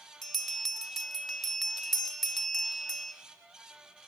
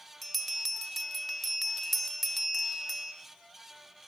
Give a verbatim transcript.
(no speech)